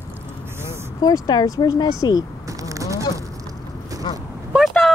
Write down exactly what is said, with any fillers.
Four stars. Where's Messi? Four stars!